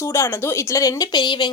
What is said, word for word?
சூடானதும் இதில் ரெண்டு பெரிய வெங்காயம்